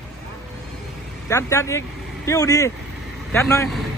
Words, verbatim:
จัดจัดอีกปิ้วดีจัดหน่อย